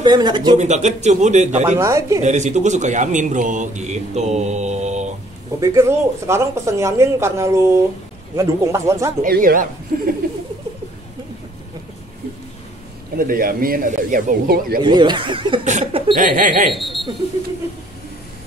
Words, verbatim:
minta kecium. Gue minta kecium udah. Kapan jadi, lagi? Dari situ gue suka Yamin bro, gitu. Gue pikir lu sekarang pesen Yamin karena lu ngedukung paslon satu. Eh iya. Kan ada Yamin, ada ya bowo, ya bowo. Hei hei hei.